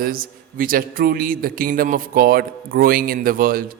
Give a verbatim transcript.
which are truly the kingdom of God growing in the world.